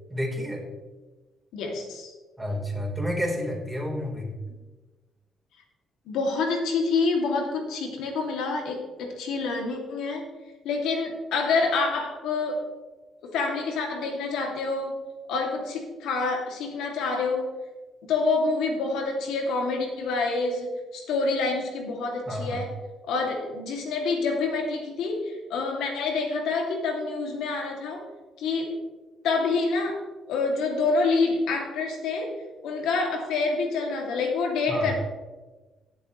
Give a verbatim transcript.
देखी है? यस। अच्छा, तुम्हें कैसी लगती है वो मूवी? बहुत अच्छी थी, बहुत कुछ सीखने को मिला, एक अच्छी लर्निंग है। लेकिन अगर आप फैमिली के साथ देखना चाहते हो और कुछ सिखा सीखना चाह रहे हो तो वो मूवी बहुत अच्छी है। कॉमेडी वाइज स्टोरी लाइन उसकी बहुत हाँ अच्छी है। हाँ। और जिसने भी जब भी मेट लिखी थी, अ, मैंने देखा था कि तब न्यूज में आ रहा था कि तब ही ना, अ, जो दोनों लीड एक्टर्स थे उनका अफेयर भी चल रहा था, लाइक वो डेट कर हाँ